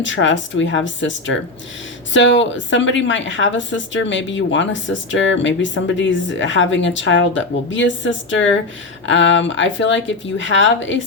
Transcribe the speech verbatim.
trust, we have sister. So somebody might have a sister. Maybe you want a sister. Maybe somebody's having a child that will be a sister. Um, I feel like if you have a